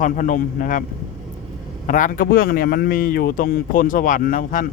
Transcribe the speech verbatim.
นครพนมนะครับร้านกระเบื้องเนี่ยมันมีอยู่ตรงโพนสวรรค์นะท่าน